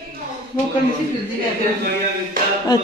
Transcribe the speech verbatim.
वो कल इसी फिर दी जाते हैं।